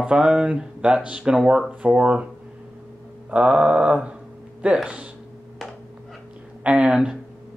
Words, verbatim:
phone, that's going to work for uh, this. And